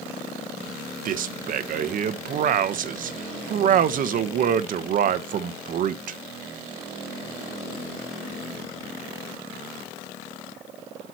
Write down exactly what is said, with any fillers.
This beggar here browses. Browse is a word derived from brute.